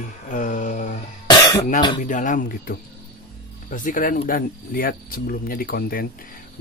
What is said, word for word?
uh, kenal lebih dalam gitu. Pasti kalian udah lihat sebelumnya di konten